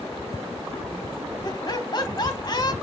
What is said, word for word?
(no speech)